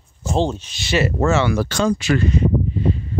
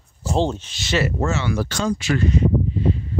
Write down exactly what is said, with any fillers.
Holy shit, we're out in the country.